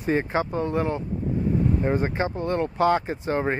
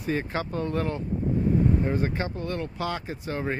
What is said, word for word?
See a couple of little, there was a couple of little pockets over here.